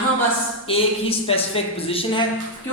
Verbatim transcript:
यहाँ बस एक ही स्पेसिफिक पोजीशन है।